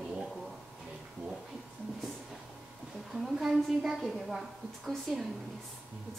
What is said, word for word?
美国。美国。はい、そうです。この漢字だけでは美しいの意味です。